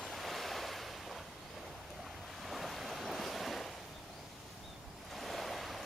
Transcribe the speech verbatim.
(no speech)